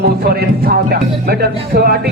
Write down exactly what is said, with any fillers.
Move for it, South, Metal Swati.